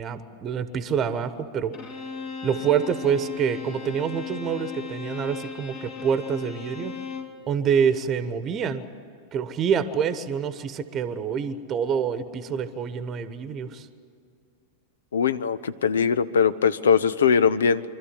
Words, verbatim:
a- en el piso de abajo, pero lo fuerte fue es que como teníamos muchos muebles que tenían ahora sí como que puertas de vidrio, donde se movían, crujía pues, y uno sí se quebró y todo el piso dejó lleno de vidrios. Uy, no, qué peligro, pero pues todos estuvieron bien.